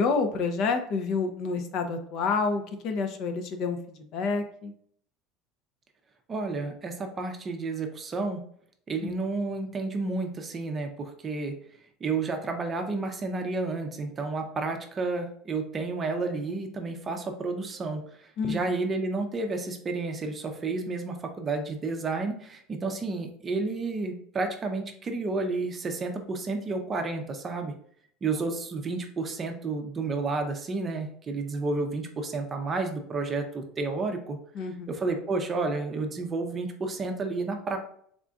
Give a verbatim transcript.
Criou o projeto e viu no estado atual, o que que ele achou? Ele te deu um feedback? Olha, essa parte de execução, ele não entende muito assim, né, porque eu já trabalhava em marcenaria antes, então a prática eu tenho ela ali e também faço a produção. Já Uhum. ele, ele não teve essa experiência, ele só fez mesmo a faculdade de design, então assim, ele praticamente criou ali sessenta por cento e eu quarenta, sabe. E os outros vinte por cento do meu lado, assim, né, que ele desenvolveu vinte por cento a mais do projeto teórico, eu Uhum. falei: "Poxa, olha, eu desenvolvo vinte por cento ali na pra